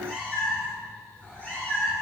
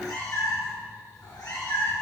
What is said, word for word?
(no speech)